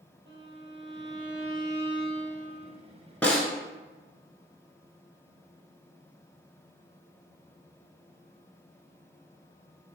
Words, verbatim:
(no speech)